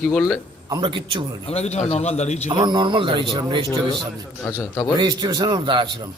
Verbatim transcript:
কি বললে? আমরা কিচ্ছু বলিনি, আমরা কিছু নরমাল দাঁড়িয়েছিলাম, আমরা নরমাল দাঁড়িয়েছিলাম রেজিস্ট্রেশনের সামনে। আচ্ছা, তারপর রেজিস্ট্রেশনে আমরা দাঁড়াচ্ছিলাম।